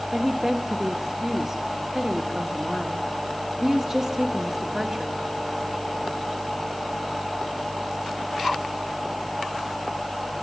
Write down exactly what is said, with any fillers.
but he begged to be excused. Hetty would come tomorrow. He has just taken his departure.